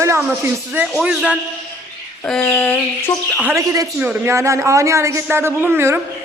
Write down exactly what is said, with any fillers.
Öyle anlatayım size. O yüzden e, çok hareket etmiyorum. Yani hani ani hareketlerde bulunmuyorum.